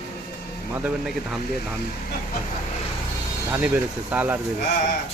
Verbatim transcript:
মাধবের নাকি ধান দিয়ে ধান ধানই বেরোচ্ছে, চাল আর বেরোচ্ছে।